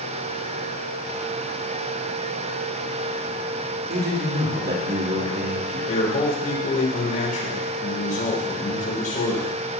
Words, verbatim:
Did you know that relocating air both equally unnatural and the result of a mental disorder?